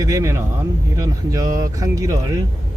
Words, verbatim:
되면은 이런 한적한 길을